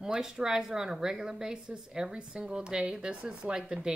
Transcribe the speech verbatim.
moisturizer on a regular basis every single day. This is like the day